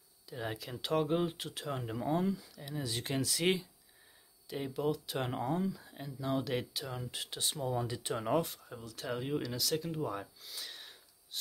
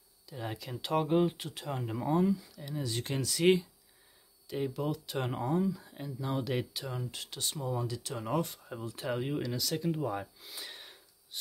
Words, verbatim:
that I can toggle to turn them on, and as you can see, they both turn on, and now they turned, the small one did turn off. I will tell you in a second why.